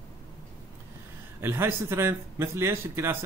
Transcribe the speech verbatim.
الهاي سترينث مثل ايش؟ الكلاس